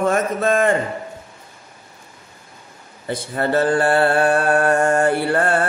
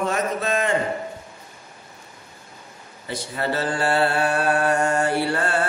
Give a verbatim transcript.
Akbar. Asyhadu an la ilaha